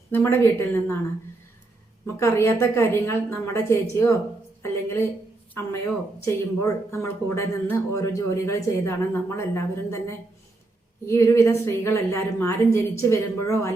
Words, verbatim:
നമ്മുടെ വീട്ടിൽ നിന്നാണ്. നമുക്കറിയാത്ത കാര്യങ്ങൾ നമ്മുടെ ചേച്ചിയോ അല്ലെങ്കിൽ അമ്മയോ ചെയ്യുമ്പോൾ നമ്മൾ കൂടെ നിന്ന് ഓരോ ജോലികൾ ചെയ്താണ് നമ്മളെല്ലാവരും തന്നെ, ഈ ഒരു വിധ സ്ത്രീകളെല്ലാവരും ആരും ജനിച്ചു വരുമ്പോഴോ